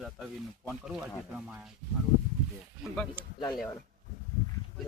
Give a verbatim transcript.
phone કરું આજે તમે મારું લેવાનું